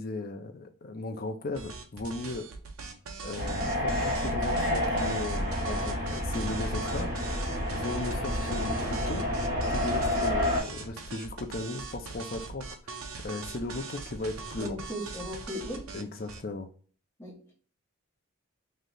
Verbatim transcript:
Euh, mon grand-père vaut mieux euh, faire passer les enfants qui c'est le mauvais train, vaut mieux sortir du plus tôt que de rester jusqu'au terminus parce qu'en fin de compte, euh, c'est le retour qui va être plus long. Exactement. Oui.